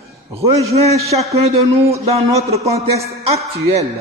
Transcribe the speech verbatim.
rejoint chacun de nous dans notre contexte actuel.